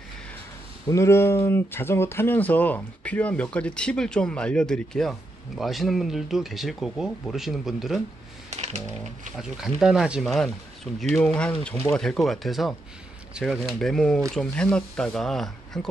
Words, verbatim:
오늘은 자전거 타면서 필요한 몇 가지 팁을 좀 알려드릴게요. 뭐 아시는 분들도 계실 거고 모르시는 분들은 어 아주 간단하지만 좀 유용한 정보가 될 것 같아서 제가 그냥 메모 좀 해놨다가 한꺼번에